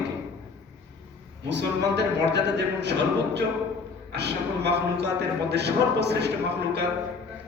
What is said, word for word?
মুসলমানদের মর্যাদা যেমন সর্বোচ্চ, আশরাফুল মাখলুকাতের মধ্যে সর্বশ্রেষ্ঠ মাখলুকাত